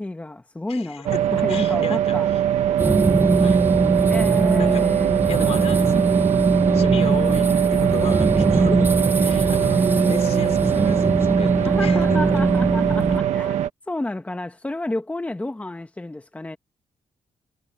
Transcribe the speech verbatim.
ティがすごいな。なんか分いや、かった。なんか、いやでもあれなんですよ。趣味が多いってことは、結構、あの、熱しやすくするんですよ、作ると。そうなのかな。それは旅行にはどう反映してるんですかね。